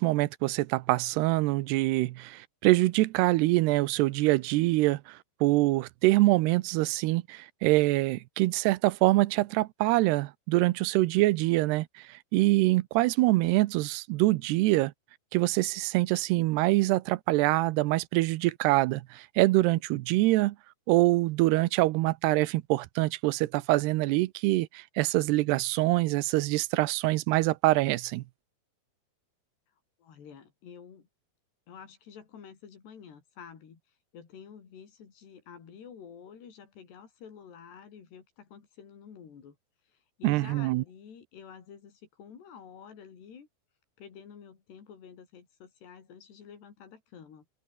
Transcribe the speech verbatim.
momento que você está passando de prejudicar ali, né, o seu dia a dia, por ter momentos assim, eh, que de certa forma te atrapalha durante o seu dia a dia, né? E em quais momentos do dia que você se sente assim mais atrapalhada, mais prejudicada? É durante o dia ou durante alguma tarefa importante que você está fazendo ali que essas ligações, essas distrações mais aparecem? Olha, eu eu acho que já começa de manhã, sabe. Eu tenho o vício de abrir o olho, já pegar o celular e ver o que está acontecendo no mundo. E já Uhum. ali, eu às vezes fico uma hora ali, perdendo o meu tempo vendo as redes sociais antes de levantar da cama.